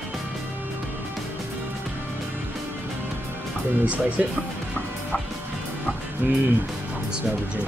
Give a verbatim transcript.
Then we slice it. Mmm, I smell the ginger.